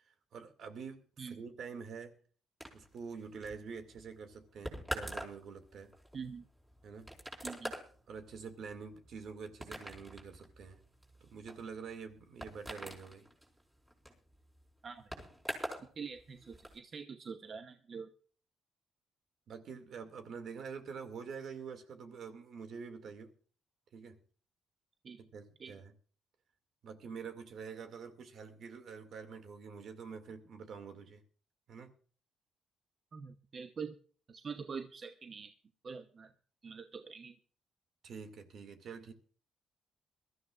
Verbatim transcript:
और अभी हम्म। Free time है, उसको यूटिलाइज भी अच्छे से कर सकते हैं, ज़्यादा मेरे को लगता है हम्म। है ना। हम्म। और अच्छे से प्लानिंग, चीज़ों को अच्छे से प्लानिंग भी कर सकते हैं। तो मुझे तो लग रहा है ये ये बेटर रहेगा भाई। हाँ भाई, इसके लिए ऐसा ही सोच ऐसा ही कुछ सोच रहा है ना जो। बाकी अब अपना देखना, अगर तेरा हो जाएगा यूएस का तो अ, मुझे भी बताइयो, ठीक है, कि ठीक कैसे क्या ठीक। है। बाकी मेरा कुछ रहेगा तो अगर कुछ हेल्प की रिक्वायरमेंट होगी मुझे तो मैं फिर बताऊंगा तुझे, है ना। हाँ भाई, बिल्कुल। उसमें तो कोई शक ही नहीं है, बिल्कुल अपना मदद तो करेंगे। ठीक है ठीक है, चल ठीक।